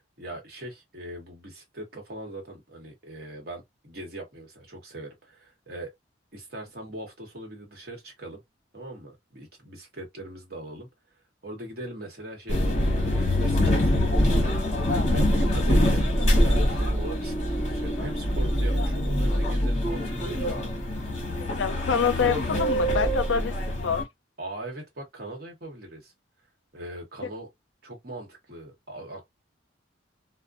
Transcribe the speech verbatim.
Ya şey e, bu bisikletle falan zaten hani e, ben gezi yapmayı mesela çok severim. E, istersen bu hafta sonu bir de dışarı çıkalım. Tamam mı? Bir iki bisikletlerimizi de alalım. Orada gidelim mesela şeye e, Eskişehir'de Göcek'te Kadıköy'de Bozkır'da bisiklet sürüyorum. Hem sporumuzu yapmış oluruz hem de güzel güzel olur. Yani Kanada yapalım mı? Belki ada bir spor. Aa evet bak Kanada yapabiliriz. E, kano çok mantıklı. A-